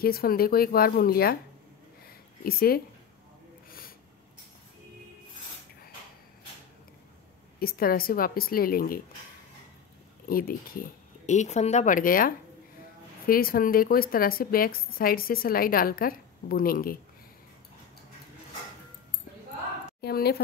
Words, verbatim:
इस फंदे को एक बार बुन लिया, इसे इस तरह से वापस ले लेंगे। ये देखिए एक फंदा बढ़ गया। फिर इस फंदे को इस तरह से बैक साइड से सिलाई डालकर बुनेंगे। हमने